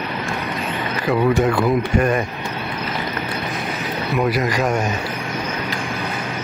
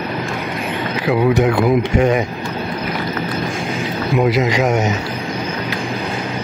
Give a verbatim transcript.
कबूतर घूम फिर रहे, मौजा कर रहे हैं।